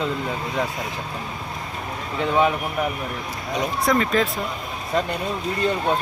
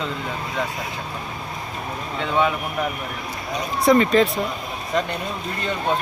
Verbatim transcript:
వదిలేస్తారు చెప్పండి, ఇక అది వాళ్ళకు ఉండాలి మరి. సార్ మీ పేరు సార్? సార్ నేను వీడియోల కోసం